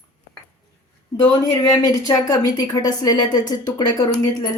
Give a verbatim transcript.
दोन हिरव्या मिरच्या कमी तिखट असलेल्या त्याचे तुकडे करून घेतलेले